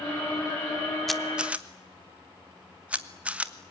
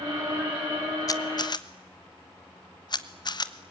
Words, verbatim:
(no speech)